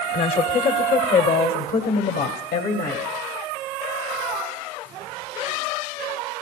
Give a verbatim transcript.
and I shall pick up the croquet balls and put them in the box every night.